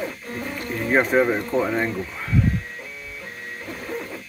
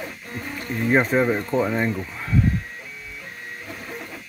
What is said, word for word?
You have to have it at quite an angle.